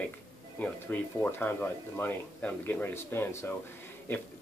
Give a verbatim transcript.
make, you know, three, four times like the money that I'm getting ready to spend. So if